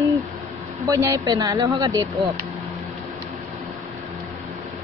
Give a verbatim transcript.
บ่ใหญ่ไปหนาแล้วเขาก็เด็ดออก